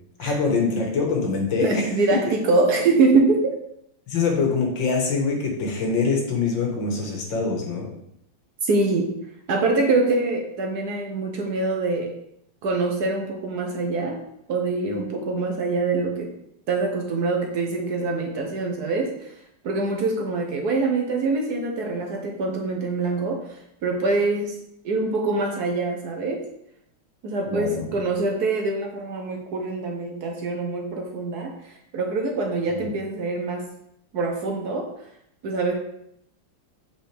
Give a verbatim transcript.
Algo de interactivo con tu mente. Didáctico. Sí, o sea, pero como que hace, güey, que te generes tú mismo como esos estados, ¿no? Sí, aparte creo que también hay mucho miedo de conocer un poco más allá o de ir un poco más allá de lo que estás acostumbrado que te dicen que es la meditación, ¿sabes? Porque mucho es como de que, güey, la meditación es siéntate, relájate, pon tu mente en blanco, pero puedes ir un poco más allá, ¿sabes? O sea, puedes Claro. conocerte de una forma muy cool en la meditación o muy profunda, pero creo que cuando ya te empiezas a ir más profundo, pues a ver